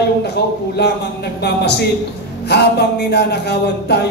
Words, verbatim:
Yung nakaupo lamang nagmamasid habang ninanakawan tayo.